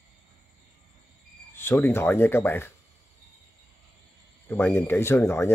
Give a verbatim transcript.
số điện thoại nha các bạn. Các bạn nhìn kỹ số điện thoại nha.